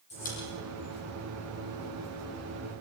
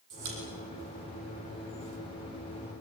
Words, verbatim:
(no speech)